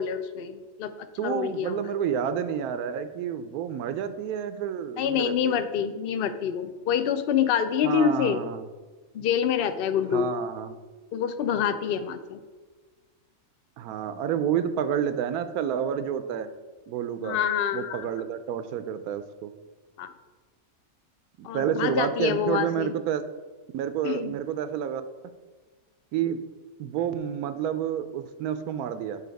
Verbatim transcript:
बोले उसमें, मतलब अच्छा तू रोल किया मतलब हुआ है। मेरे को याद नहीं आ रहा है कि वो मर जाती है फिर नहीं जिंदा नहीं, नहीं रहती है। मरती, नहीं मरती वो। वही तो उसको निकालती है जेल से। हाँ जेल में रहता है गुड्डू, हाँ तो वो उसको भगाती है वहां से। हाँ। अरे वो भी तो पकड़ लेता है ना, इसका लवर जो होता है गोलू का, हाँ हाँ वो हाँ पकड़ लेता है, टॉर्चर करता है उसको। हाँ। और पहले भाग शुरुआत जाती के है वो एपिसोड वहां में से। मेरे को तो ऐस- मेरे को मेरे को तो ऐसा लगा था कि वो मतलब उसने उसको मार दिया।